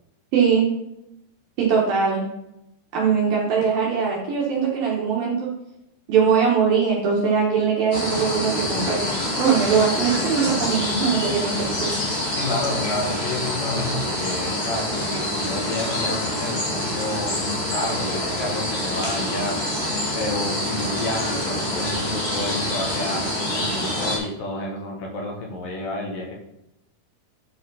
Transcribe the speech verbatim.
Sí, sí, total. A mí me encanta viajar y la verdad es que yo siento que en algún momento yo me voy a morir, entonces ¿a quién le queda dinero ahorita que comprarse? Bueno, me lo gasto en eso y mi papá ni, no debería ni película. Claro, claro, es que yo pienso también como que, claro, si no tenía que llevar un poquito caro, de que algo que le vaya, pero si no viajo, pues incluso eso todavía, y todos esos son recuerdos que me voy a llevar el viaje.